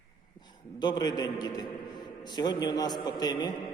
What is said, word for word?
Добрий день, діти! Сьогодні у нас по темі